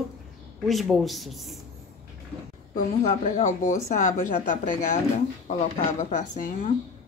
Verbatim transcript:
os bolsos. Vamos lá pregar o bolso, a aba já tá pregada, colocar a aba pra cima.